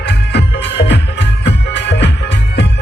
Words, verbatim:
(no speech)